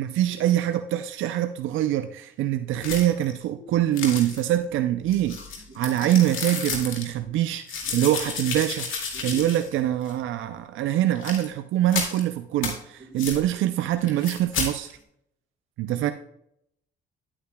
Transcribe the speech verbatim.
مفيش اي حاجه بتحصل، مفيش اي حاجه بتتغير، ان الداخليه كانت فوق الكل والفساد كان ايه على عينه يا تاجر ما بيخبيش. اللي هو حاتم باشا كان يقول لك انا انا هنا، انا الحكومه، انا الكل في الكل. اللي ملوش خير في حاتم ملوش خير في مصر. انت فاهم؟